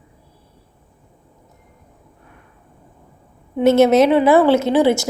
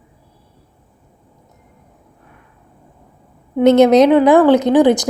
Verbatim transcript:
நீங்கள் வேணும்னா உங்களுக்கு இன்னும் ரிச்